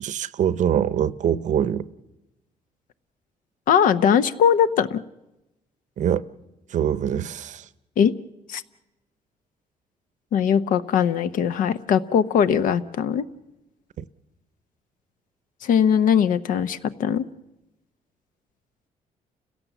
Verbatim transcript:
女子校との学校交流。ああ、男子校だったの？いや、共学です。えまあ、よくわかんないけど、はい。学校交流があったのね。はい、それの何が楽しかったの？